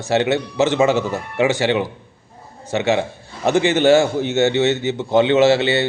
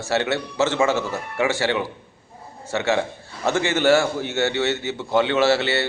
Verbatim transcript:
ಶಾಲೆಗಳಿಗೆ ಬರ್ಜ್ ಮಾಡಕತ್ತದ ಕನ್ನಡ ಶಾಲೆಗಳು ಸರ್ಕಾರ. ಅದಕ್ಕೆ ಇದಿಲ್ಲ ಈಗ ನೀವು ಕಾಲನಿ ಒಳಗಾಗಲಿ